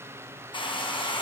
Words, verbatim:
(no speech)